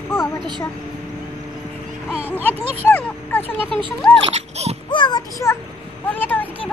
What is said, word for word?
О, вот еще. Э, это не все, ну, короче, у меня там еще много. О, вот еще. У меня тоже такие